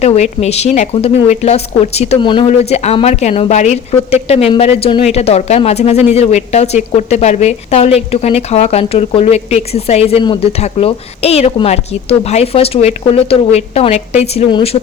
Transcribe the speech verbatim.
একটা weight machine. এখন তো আমি ওয়েট লস করছি, তো মনে হলো যে আমার কেন, বাড়ির প্রত্যেকটা মেম্বারের জন্য এটা দরকার। মাঝে মাঝে নিজের ওয়েটটাও চেক করতে পারবে, তাহলে একটুখানি খাওয়া কন্ট্রোল করলো, একটু এক্সারসাইজের মধ্যে থাকলো, এই এরকম আর কি। তো ভাই ফার্স্ট ওয়েট করলো, তোর ওয়েটটা অনেকটাই ছিল, উনসত্তর